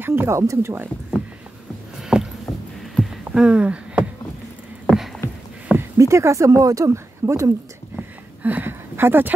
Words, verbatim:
향기가 엄청 좋아요. 어. 밑에 가서 뭐 좀 뭐 좀 바다